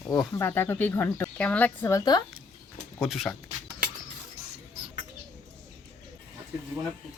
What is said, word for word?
ও বাঁধাকপি ঘন্ট কেমন লাগছে বলতো? কচু শাক। আজকে জীবনে